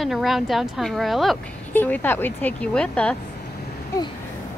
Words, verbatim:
And around downtown Royal Oak. So we thought we'd take you with us.